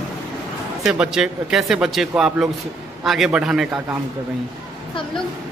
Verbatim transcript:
से बच्चे कैसे बच्चे को आप लोग आगे बढ़ाने का काम कर रही हैं? हम लोग